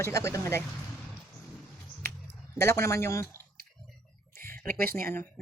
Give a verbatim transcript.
Check up ko itong mga day. Dala ko naman yung request ni ano